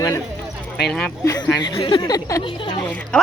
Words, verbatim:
เงินไปนะครับทานครับผม